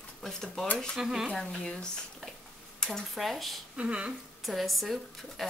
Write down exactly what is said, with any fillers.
with the borscht, mm-hmm. you can use like creme fraiche mm-hmm. to the soup. Uh,